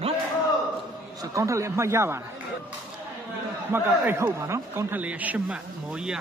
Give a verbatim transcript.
no? So counter le ma ya ba. Ma ka ai hou ba no. Counter le shit ma mo yi